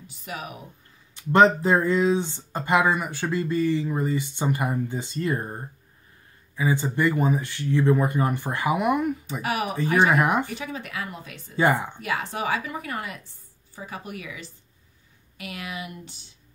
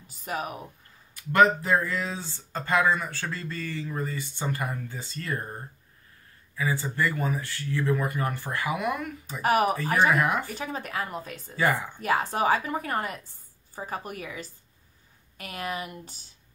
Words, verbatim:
So... But there is a pattern that should be being released sometime this year. And it's a big one that she, you've been working on for how long? Like oh, a year talking, and a half? You're talking about the animal faces. Yeah. Yeah, so I've been working on it for a couple years. And